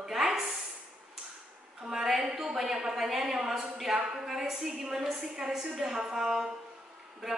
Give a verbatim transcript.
Guys, kemarin tuh banyak pertanyaan yang masuk di aku, Kak Resi gimana sih, Kak Resi udah hafal berapa